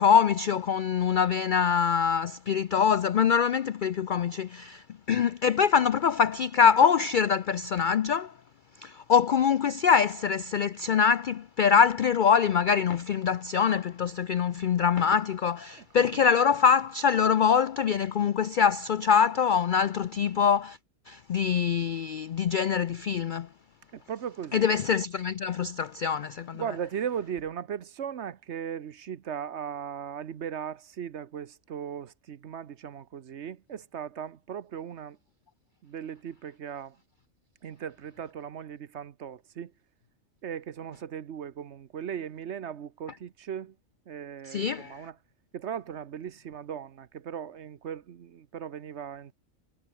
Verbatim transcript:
comici o con una vena spiritosa, ma normalmente quelli più comici. E poi fanno proprio fatica o a uscire dal personaggio o comunque sia essere selezionati per altri ruoli, magari in un film d'azione piuttosto che in un film drammatico, perché la loro faccia, il loro volto viene comunque sia associato a un altro tipo di, di genere di film. È proprio così. E deve essere sicuramente una frustrazione, secondo Guarda, me. ti devo dire, una persona che è riuscita a, a liberarsi da questo stigma, diciamo così, è stata proprio una delle tipe che ha interpretato la moglie di Fantozzi, eh, che sono state due comunque. Lei è Milena Vukotic, eh, Sì, insomma, una, che tra l'altro è una bellissima donna, che però, in quel- però veniva in-